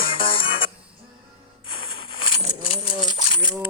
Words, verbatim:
I love you.